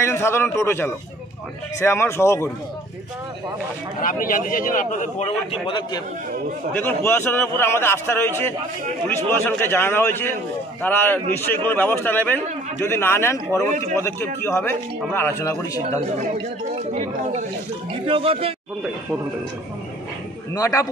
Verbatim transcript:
একজন সাধারণ টোটো চালক, সে আমার সহকর্মী। আর আপনি জানতে চাইছেন আপনাদের পরবর্তী পদক্ষেপ? দেখুন, প্রশাসনের উপর আমাদের আস্থা রয়েছে, পুলিশ প্রশাসনকে জানানো হয়েছে, তারা নিশ্চয়ই কোনো ব্যবস্থা নেবেন। যদি না নেন পরবর্তী পদক্ষেপ কী হবে আমরা আলোচনা করি, সিদ্ধান্ত নেব। নটা